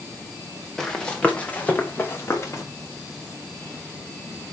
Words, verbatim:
(no speech)